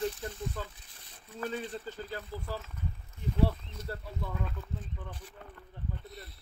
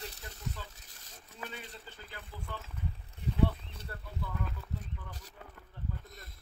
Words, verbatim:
Bekten bolsam, köңелиңizde pişirgen bolsam, ihlas bilmeden Allah Rabbimden tarafından rahmeti bilen